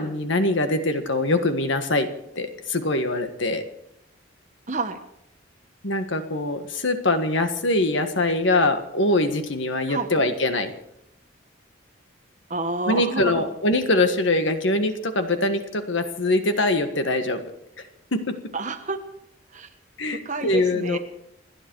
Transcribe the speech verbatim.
に何が出てるかをよく見なさいってすごい言われて、はい。なんかこうスーパーの安い野菜が多い時期には言ってはいけない。おあ肉あ。のお肉の種類が牛肉とか豚肉とかが続いてたら言って大丈夫っあ、深いてですいうのね。